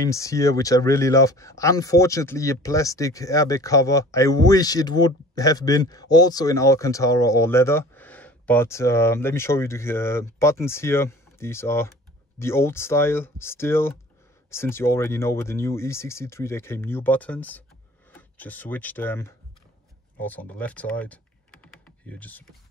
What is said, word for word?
here, which I really love. Unfortunately, a plastic airbag cover. I wish it would have been also in Alcantara or leather. But uh, let me show you the uh, buttons here. These are the old style still. Since you already know with the new E sixty-three there came new buttons. Just switch them. Also on the left side. Here, just